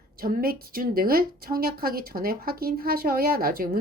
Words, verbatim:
전매 기준 등을 청약하기 전에 확인하셔야 나중에